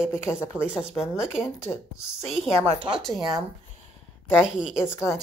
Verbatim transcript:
because the police has been looking to see him or talk to him, that he is going